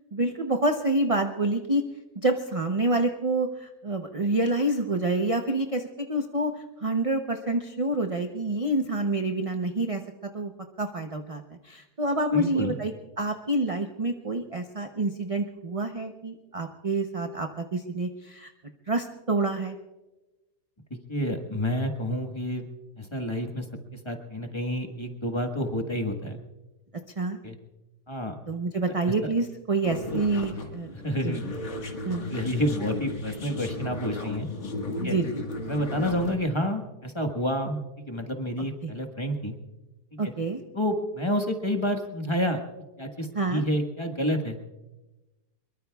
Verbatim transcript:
बिल्कुल, बहुत सही बात बोली कि जब सामने वाले को अ, रियलाइज़ हो जाए या फिर ये कह सकते हैं कि उसको हंड्रेड परसेंट श्योर हो जाए कि ये इंसान मेरे बिना नहीं रह सकता, तो वो पक्का फ़ायदा उठाता है। तो अब आप मुझे ये बिल्कुल। बताइए कि आपकी लाइफ़ में कोई ऐसा इंसिडेंट हुआ है कि आपके साथ आपका किसी ने अ, ट्रस्ट तोड़ा है? देखिए, मैं कहूँ कि ऐसा लाइफ़ में सबके साथ कहीं न कहीं एक दो बार तो होता ही होता है, अच्छा, ठीक है? हाँ, तो मुझे तो बताइए ऐसा प्लीज़ कोई ऐसी अ, जी। हुँ। चलिए बहुत ही पर्सनल क्वेश्चन आप पूछ रही हैं, ठीक है? जी, जी। मैं बताना चाहूँगा कि हाँ, ऐसा हुआ, ठीक है? मतलब मेरी एक ओके, पहले फ्रेंड थी, ठीक है? ओके। तो मैं उसे कई बार समझाया कि क्या चीज़ हाँ, सही है, क्या गलत है।